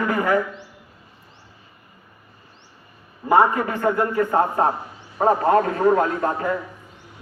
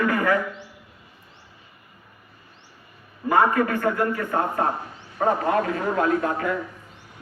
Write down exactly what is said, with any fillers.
है। मां के विसर्जन के साथ साथ बड़ा भाव विभोर वाली बात है,